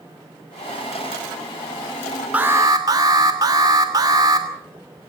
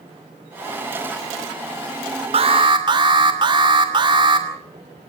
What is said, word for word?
(no speech)